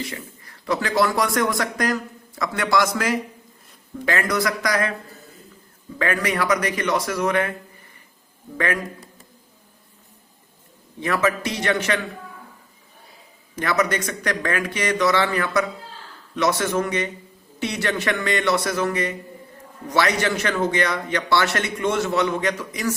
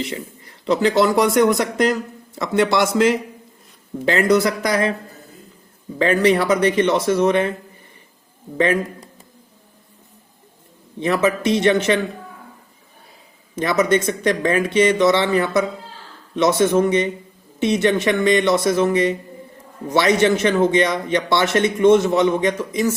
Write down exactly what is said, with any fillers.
तो अपने कौन कौन से हो सकते हैं अपने पास में? बैंड हो सकता है, बैंड में यहां पर देखिए लॉसेस हो रहे हैं, बैंड यहां पर टी जंक्शन, यहां पर देख सकते हैं बैंड के दौरान यहां पर लॉसेस होंगे, टी जंक्शन में लॉसेस होंगे, वाई जंक्शन हो गया या पार्शियली क्लोज्ड वॉल्व हो गया। तो इन